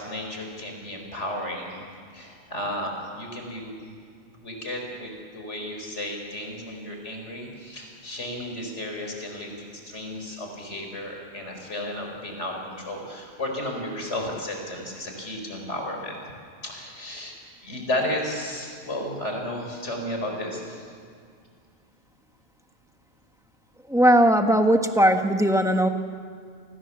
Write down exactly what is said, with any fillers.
nature can be empowering. Uh, you can be wicked with the way you say things when you're angry. Shame in these areas can lead to extremes of behavior and a feeling of being out of control. Working on your self-acceptance is a key to empowerment. Y- That is, well, I don't know, tell me about this. Well, about which part do you want to know?